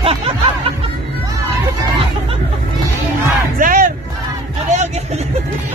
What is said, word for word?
Sir! Ano yung